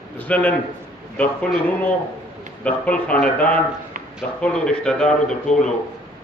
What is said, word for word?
زه نن د خپلو وروڼو د خپل خاندان د خپلو رشته دارو د ټولو